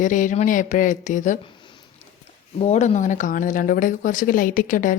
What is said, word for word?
ഒരു ഏഴ് മണിയായപ്പോഴാണ് എത്തിയത്. ബോർഡൊന്നും അങ്ങനെ കാണുന്നില്ല. ഇവിടെയൊക്കെ കുറച്ചൊക്കെ ലൈറ്റൊക്കെ ഉണ്ടായിരുന്നു.